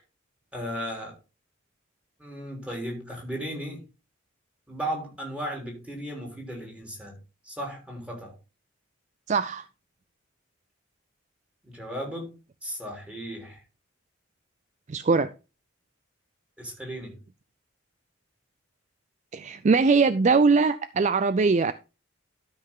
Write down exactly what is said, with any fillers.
آآ إمم، طيب أخبريني بعض أنواع البكتيريا مفيدة للإنسان، صح أم خطأ؟ صح. جوابك صحيح. أشكرك. اسأليني. ما هي الدولة العربية